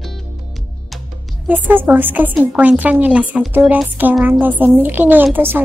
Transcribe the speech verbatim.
Estos bosques se encuentran en las alturas que van desde mil quinientos a